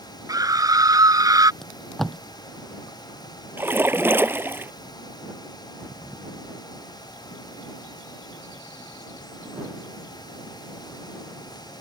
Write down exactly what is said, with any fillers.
(no speech)